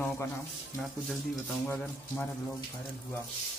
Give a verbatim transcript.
गाँव का नाम मैं आपको जल्दी बताऊंगा अगर हमारा ब्लॉग वायरल हुआ।